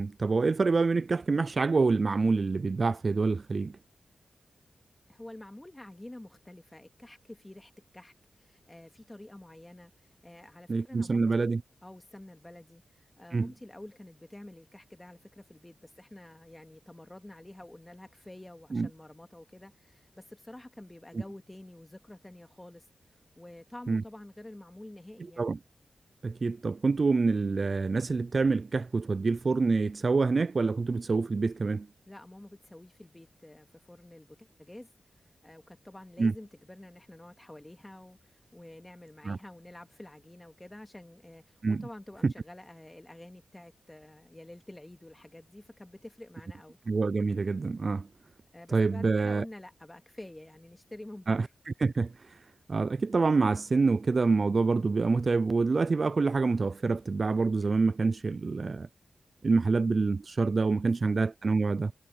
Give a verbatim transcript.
طب هو إيه الفرق بقى بين الكحك المحشي عجوة والمعمول اللي بيتباع في دول الخليج؟ هو المعمول عجينة مختلفة، الكحك فيه ريحة الكحك، آه، في طريقة معينة. آه، على فكرة يكون أنا سمنة مامتي بلدي؟ اه والسمنة البلدي. آه، إمم. مامتي الأول كانت بتعمل الكحك ده على فكرة في البيت، بس احنا يعني تمردنا عليها وقلنا لها كفاية إمم. وعشان مرمطة وكده. بس بصراحة كان بيبقى إمم. جو تاني وذكرى تانية خالص، وطعمه إمم. طبعا غير المعمول نهائي أكيد يعني. طبعًا، أكيد. طب كنتم من ال الناس اللي بتعمل الكحك وتوديه الفرن يتسوّى هناك والّا كنتم بتسووه في البيت كمان؟ لا، ماما بتسويه في البيت، آه، في فرن البوتاجاز. آه، وكانت طبعا إمم. لازم تجبرنا ان احنا نقعد حواليها و... ونعمل آه. معاها ونلعب في العجينة وكده عشان آه، إمم. وطبعا تبقى مشغلة آه، الأغاني بتاعت آه، يا ليلة العيد والحاجات دي، فكانت بتفرق معانا قوي. أجواء جميلة جدًا، آه. آه، بس طيب بعد كده قلنا لا بقى كفاية يعني نشتري من آه. بره. آه، أكيد طبعًا مع السِن وكده الموضوع برضه بيبقى مُتعب، ودلوقتي بقى كل حاجة متوفّرة بتتباع برضه زمان ما كانش ال المحلات بالانتشار ده وما كانش عندها التنوُّع ده.